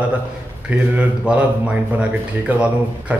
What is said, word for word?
फिर दोबारा माइंड बना के ठीक करवा लूँ।